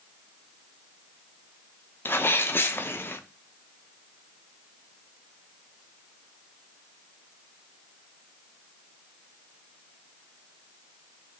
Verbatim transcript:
(no speech)